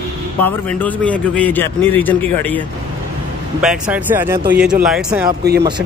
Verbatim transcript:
Power Windows भी हैं क्योंकि ये जापानी रीजन की गाड़ी है। बैक साइड से आ जाएं तो ये जो लाइट्स हैं आपको ये मर्सिडीज